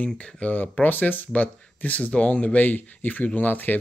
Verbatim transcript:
uh, process, but this is the only way if you do not have